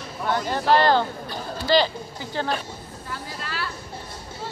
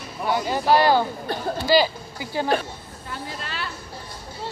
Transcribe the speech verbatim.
Kaya tayo. Hindi, picture na.